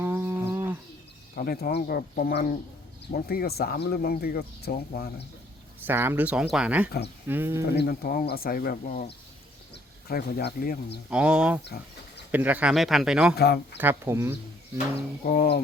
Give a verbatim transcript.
ตอนในท้องก็ประมาณบางทีก็สามหรือบางทีก็สองกว่านะสามหรือสองกว่านะครับตอนนี้มันท้องอาศัยแบบว่าใครเขาอยากเลี้ยงนะอ๋อเป็นราคาแม่พันธุ์ไปเนาะครับครับผมก็